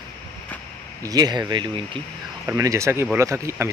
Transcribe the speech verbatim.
ये है वैल्यू इनकी। और मैंने जैसा कि बोला था कि